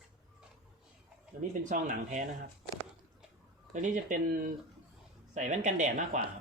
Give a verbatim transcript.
ตัวนี้เป็นซองหนังแท้นะครับตัวนี้จะเป็นใส่แว่นกันแดดมากกว่า